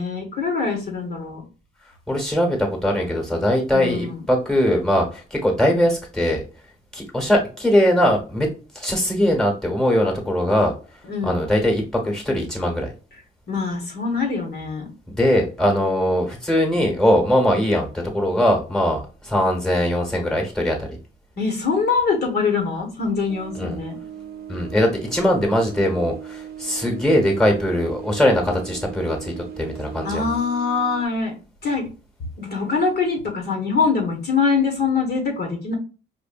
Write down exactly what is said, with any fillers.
えー、いくらぐらいするんだろ俺調べたことあるんやけどさ、だいう。たい一ん。泊、まあ結構だいぶ安くて、き、おしゃ、綺麗な、めっちゃすげえなって思うようなところが、あの、うん。だいたい一泊一人いちまんぐらい。まあ、そうなるよね。で、あのー普通に、お、まあまあいいやんってところが、まあさんぜん、よんせんぐらい一人当たり。え、そんなんで泊まれるの？ さんぜん、うん。よんせんね。うん。え、だっていちまんでマジでもう、すげえでかいプール、おしゃれな形したプールがついとってみたいな感じやもん。あー、えじゃあ、だって他の国とかさ、日本でもいちまん円でそんな贅沢はできない